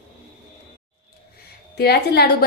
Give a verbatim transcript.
तिळाचे लाडू